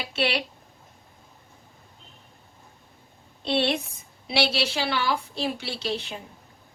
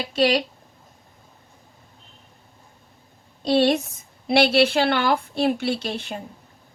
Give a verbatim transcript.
bracket is negation of implication.